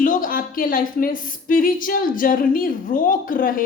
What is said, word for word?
लोग आपके लाइफ में स्पिरिचुअल जर्नी रोक रहे